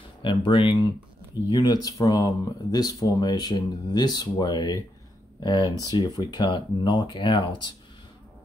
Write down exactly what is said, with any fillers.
and bring units from this formation this way and see if we can't knock out